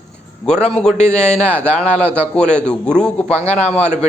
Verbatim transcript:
గుర్రము గుడ్డిదైనా దానాలో తక్కువ లేదు. గురువుకు పంగనామాలు